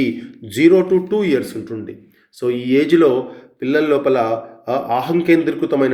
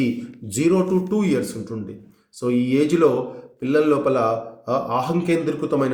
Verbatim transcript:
Zero to two years ఉంటుంది. So ఈ ఏజ్లో పిల్లల లోపల అహంకేంద్రీకృతమైన